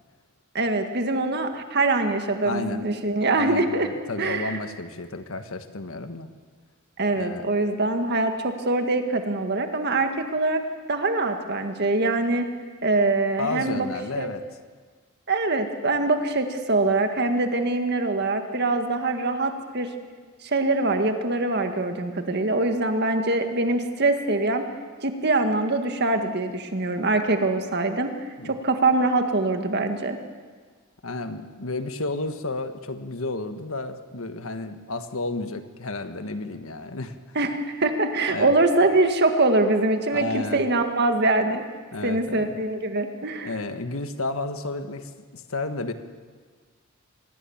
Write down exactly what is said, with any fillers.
Evet, bizim onu her an yaşadığımızı Aynen. düşün yani. Aynen. Tabii o bambaşka bir şey. Tabii karşılaştırmıyorum da. Evet, o Ee, yüzden hayat çok zor değil kadın olarak ama erkek olarak daha rahat bence. Yani e, Bazı hem bakış yönlerle evet. evet, ben bakış açısı olarak hem de deneyimler olarak biraz daha rahat bir şeyleri var, yapıları var gördüğüm kadarıyla. O yüzden bence benim stres seviyem ciddi anlamda düşerdi diye düşünüyorum. Erkek olsaydım çok kafam rahat olurdu bence. Yani böyle bir şey olursa çok güzel olurdu da böyle hani aslı olmayacak herhalde ne bileyim yani. Evet. Olursa bir şok olur bizim için ve kimse Aynen. inanmaz yani senin Evet, evet. söylediğin gibi. Ee, Gülis daha fazla sohbet etmek isterdim de bir